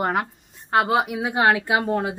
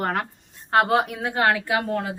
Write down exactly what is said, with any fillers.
വേണം. അപ്പോൾ ഇന്ന് കാണിക്കാൻ പോണത്